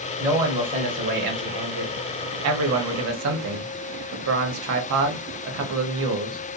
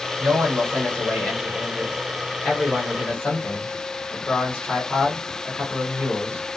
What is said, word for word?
No one will send us away empty-handed. Everyone will give us something. A bronze tripod, a couple of mules,